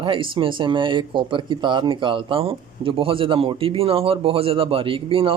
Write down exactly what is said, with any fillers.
है। इसमें से मैं एक कॉपर की तार निकालता हूँ जो बहुत ज़्यादा मोटी भी ना हो और बहुत ज़्यादा बारीक भी ना हो।